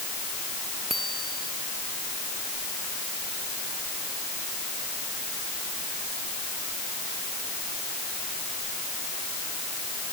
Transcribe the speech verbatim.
(no speech)